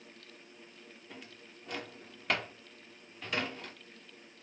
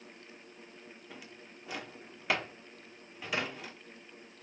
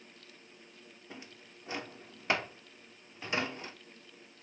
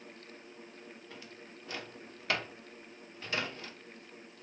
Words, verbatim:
(no speech)